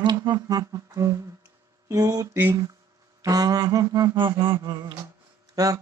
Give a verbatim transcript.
Cutie.